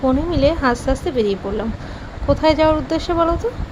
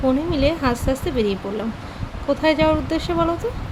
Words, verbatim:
ফোনে মিলে হাসতে হাসতে বেরিয়ে পড়লাম। কোথায় যাওয়ার উদ্দেশ্যে বলো তো?